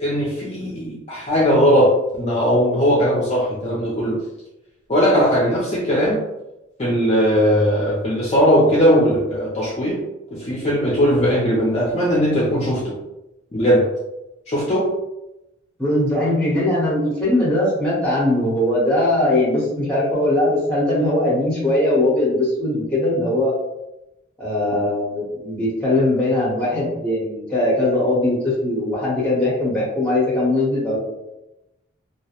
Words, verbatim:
ان في حاجه غلط، ان هو هو كلامه صح، الكلام ده كله. بقول لك على حاجه، نفس الكلام في ال- في الاثاره وكده والتشويق. في فيلم اتناشر انجري مان، اتمنى ان انت تكون شفته، بجد. شفته؟ ذا انجري مان، انا الفيلم ده سمعت عنه. هو ده يعني، بص مش عارف هو ولا لا، بس هل ده اللي هو قديم شويه وابيض باسود وكده، اللي هو آه بيتكلم باين عن واحد يعني ك- كذا قاضي وطفل، وحد كان بيحكم بيحكم عليه اذا كان مذنب او